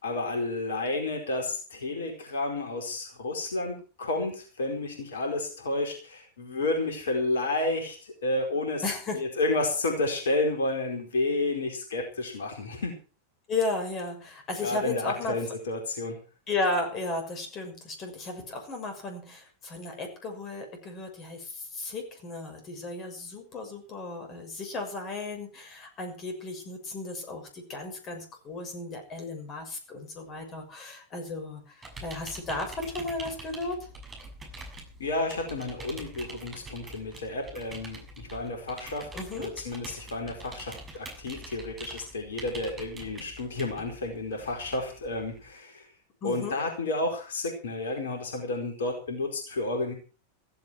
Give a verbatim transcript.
Aber alleine, dass Telegram aus Russland kommt, wenn mich nicht alles täuscht, würde mich vielleicht, äh, ohne es jetzt irgendwas zu unterstellen wollen, ein wenig skeptisch machen. Ja, ja. Also, ich habe Grade in jetzt der auch mal aktuellen v Situation. ja, ja, das stimmt, das stimmt. Ich habe jetzt auch noch mal von von 'ner App gehol gehört, die heißt Signal. Die soll ja super, super, äh, sicher sein. Angeblich nutzen das auch die ganz, ganz Großen, der Elon Musk und so weiter. Also, äh, hast du davon schon mal was gehört? Ja, ich hatte meine Uni Berührungspunkte mit der App. Ähm, ich war in der Fachschaft, oder Mhm. zumindest ich war in der Fachschaft aktiv. Theoretisch ist ja jeder, der irgendwie 'n Studium anfängt, in der Fachschaft. Ähm, und da Mhm. hatten wir auch Signal, ja genau, das haben wir dann dort benutzt für Organ